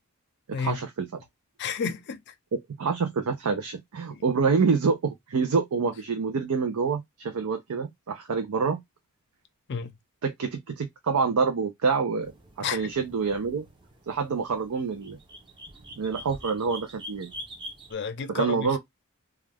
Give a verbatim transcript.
أيوه. اتحشر في الفتحة. اتحشر في الفتحة يا باشا، وإبراهيم يزقه يزقه ما فيش، المدير جه من جوه شاف الواد كده راح خارج بره، إمم. تك تك تك طبعا ضربه وبتاع عشان يشده ويعمله لحد ما خرجوه من ال... من الحفرة اللي هو دخل فيها دي. ده أكيد فكان كانوا بيف... الموضوع